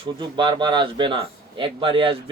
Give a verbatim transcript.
সুযোগ বারবার আসবে না, একবারই আসবে।